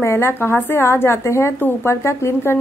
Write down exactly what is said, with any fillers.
मैला कहाँ से आ जाते हैं तो ऊपर का क्लीन करने